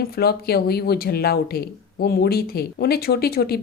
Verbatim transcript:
Flop किया हुई वो झल्ला उठे। वो मूडी थे, उन्हें छोटी छोटी